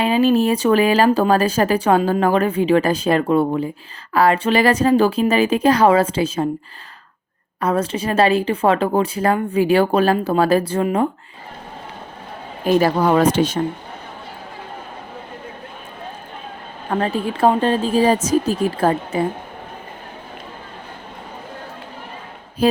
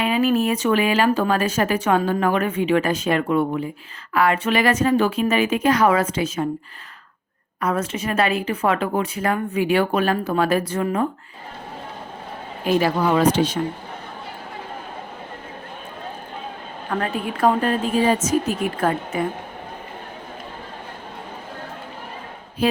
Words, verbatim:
Finally নিয়ে চলে এলাম তোমাদের সাথে চন্দননগরের ভিডিওটা শেয়ার করবো বলে। আর চলে গেছিলাম দক্ষিণদারি থেকে হাওড়া স্টেশন। হাওড়া স্টেশনে দাঁড়িয়ে একটু ফটো করছিলাম, ভিডিও করলাম তোমাদের জন্য। এই দেখো হাওড়া স্টেশন। আমরা টিকিট কাউন্টারের দিকে যাচ্ছি টিকিট কাটতে।